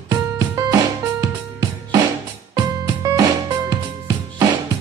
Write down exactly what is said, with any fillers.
(no speech)